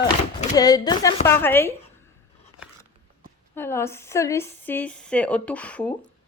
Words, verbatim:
J'ai deuxième pareil. Alors celui-ci c'est au tofu.